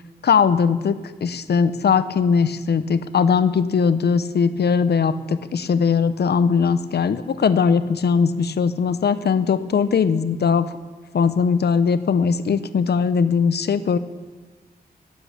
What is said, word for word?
Kaldırdık, işte sakinleştirdik. Adam gidiyordu, C P R'ı da yaptık, işe de yaradı, ambulans geldi. Bu kadar yapacağımız bir şey o zaman. Zaten doktor değiliz, daha fazla müdahale yapamayız. İlk müdahale dediğimiz şey böyle.